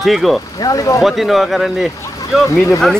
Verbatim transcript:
ठीक हो, बत्ती नभएको कारणले मिल्यो पनि